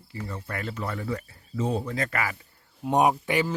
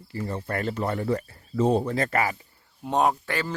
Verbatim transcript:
กินกาแฟเรียบร้อยแล้วด้วยดูบรรยากาศหมอกเต็ม